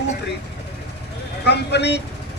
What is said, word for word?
company